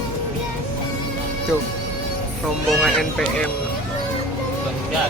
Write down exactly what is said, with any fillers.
Tuh, rombongan N P M. Enggak.